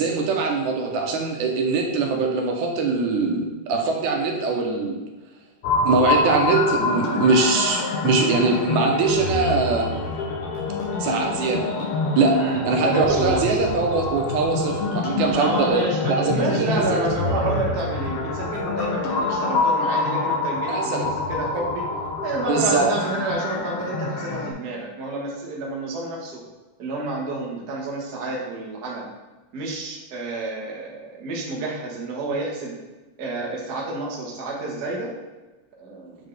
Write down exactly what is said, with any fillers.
ازاي متابعه الموضوع ده؟ عشان النت لما ب... لما بحط الارقام دي على النت او المواعيد دي على النت مش مش يعني ما عنديش انا ساعات زياده، لا انا حتى لو اشتغل زياده فهو فهو صفر، عشان كده مش عارف ده حسب لما النظام نفسه اللي هم عندهم بتاع نظام الساعات والعمل مش آه مش مجهز ان هو يحسب آه الساعات الناقصه والساعات الزايده،